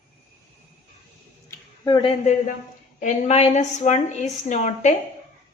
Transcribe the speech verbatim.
അപ്പോൾ ഇവിടെ എന്തെഴുതാം? N minus one is not A